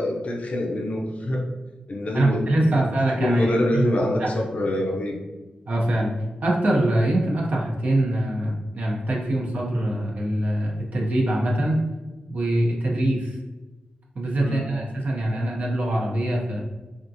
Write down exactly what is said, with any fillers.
بتتخنق منه. إن انا لازم كنت لسه اسالك تكون يعني مدرب، لازم يبقى عندك ده. صبر رهيب. اه فعلا. اكتر يمكن اكتر حاجتين آه، يعني محتاج فيهم صبر، آه، ال- التدريب عامه والتدريس، وبالذات لان مم. اساسا يعني انا اداب لغه عربيه.